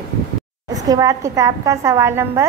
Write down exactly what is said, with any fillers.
उसके बाद किताब का सवाल नंबर